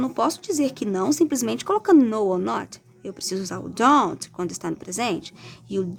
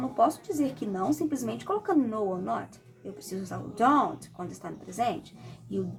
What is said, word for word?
Não posso dizer que não simplesmente colocando no or not. Eu preciso usar o don't quando está no presente e o